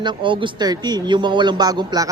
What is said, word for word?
ng August thirty, yung mga walang bagong plaka.